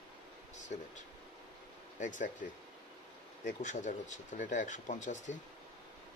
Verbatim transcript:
Sylhet exactly একুশ হাজার হচ্ছে, তাহলে এটা একশো পঞ্চাশ দিন